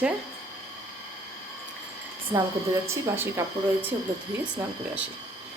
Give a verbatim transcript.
স্নান করতে যাচ্ছি, বাসি কাপড় রয়েছে, ওগুলো ধুয়ে স্নান করে আসি।